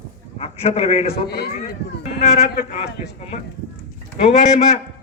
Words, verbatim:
అక్షతలు వేయండి. సూత్రం